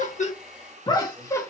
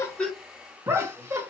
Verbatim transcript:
(no speech)